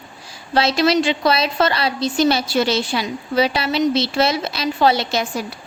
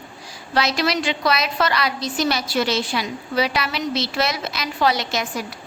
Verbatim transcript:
Vitamin required for R B C maturation, vitamin B twelve and folic acid.